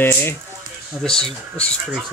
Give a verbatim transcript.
Okay. Oh, this is this is pretty cool.